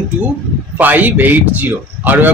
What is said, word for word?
To five eight zero. और